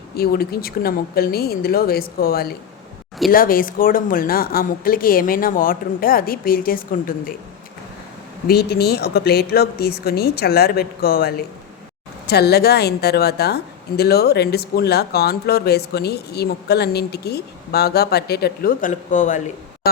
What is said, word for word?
ఈ ఉడికించుకున్న ముక్కల్ని ఇందులో వేసుకోవాలి. ఇలా వేసుకోవడం వలన ఆ ముక్కలకి ఏమైనా వాటర్ ఉంటే అది పీల్చేసుకుంటుంది. వీటిని ఒక ప్లేట్లోకి తీసుకొని చల్లారబెట్టుకోవాలి. చల్లగా అయిన తర్వాత ఇందులో రెండు స్పూన్ల కార్న్ఫ్లోర్ వేసుకొని ఈ ముక్కలన్నింటికి బాగా పట్టేటట్లు కలుపుకోవాలి.